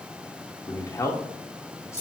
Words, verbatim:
You need help?